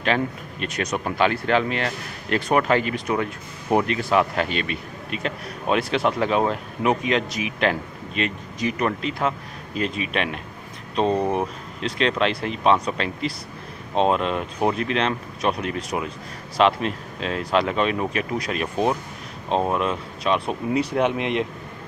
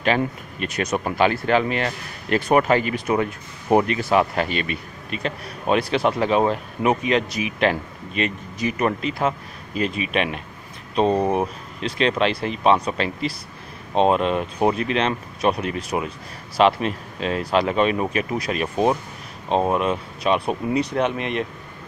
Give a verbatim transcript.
Ten ये छः सौ पैंतालीस रियाल में है। एक सौ अट्ठाईस G B storage four G के साथ है ये भी, ठीक है। और इसके साथ लगा हुआ है नोकिया जी टेन, ये जी ट्वेंटी था, ये जी टेन है। तो इसके प्राइस है ये पाँच सौ पैंतीस और फोर जी बी रैम चौंसठ जी बी स्टोरेज। साथ में साथ लगा हुआ है नोकिया टू शरिया फोर और चार सौ उन्नीस रियाल में है ये।